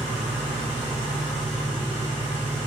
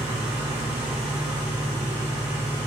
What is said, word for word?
(no speech)